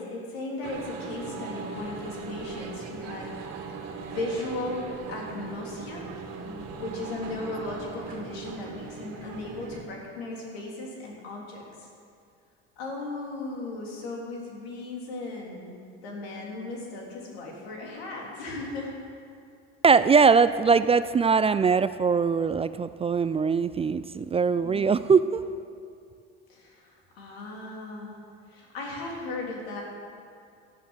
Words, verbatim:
It's saying that it's a case study of one of his patients who had visual agnosia, which is a neurological condition that makes him unable to recognize faces and objects. Oh, so with reason, the man who mistook his wife for a hat. yeah, yeah, that's like that's not a metaphor or like a poem or anything. It's very real. ah, I had heard of that